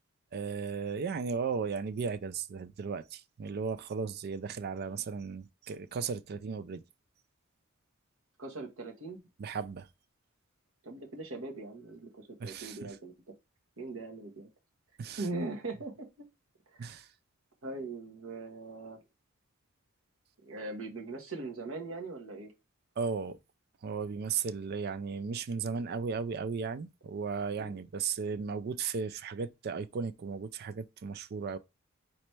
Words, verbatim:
آه يعني اه يعني بيعجز دلوقتي، اللي هو خلاص زي داخل على مثلا ك- كسر ال تلاتين اوريدي. كسر ال تلاتين؟ بحبة. طب ده كده شباب يا عم، إيه اللي كسر تلاتين بيعزم ده؟ مين ده يعمل كده؟ طيب آه، آه، بي- بيمثل من زمان يعني ولا ايه؟ اه هو بيمثل يعني مش من زمان قوي قوي قوي يعني، هو مم. يعني بس موجود في في حاجات ايكونيك، وموجود في حاجات مشهورة أوي.